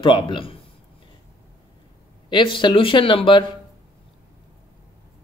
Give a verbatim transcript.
problem. If solution number